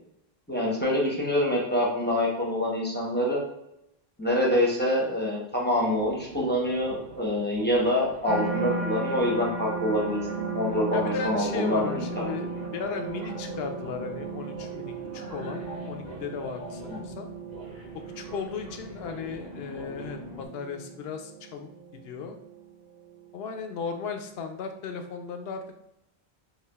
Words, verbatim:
Yani şöyle düşünüyorum, etrafımda iPhone olan insanları neredeyse e, tamamı o iş kullanıyor e, ya da altında kullanıyor. O yüzden farklı olabilir. Çünkü Ya bir kontrol tane son şey vardı. onlardan Şimdi çıkartıyor. bir ara mini çıkardılar, hani on üç mini küçük olan. on ikide de vardı sanırsam. O küçük olduğu için hani e, evet, bataryası biraz çabuk gidiyor. Ama hani normal standart telefonlarında artık